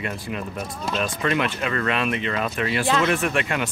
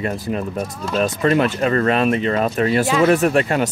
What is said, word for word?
Against, you know, the best of the best. Pretty much every round that you're out there. You know, yeah. So what is it that kind of